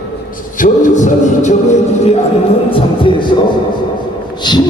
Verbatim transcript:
전선이 정해지지 않는 상태에서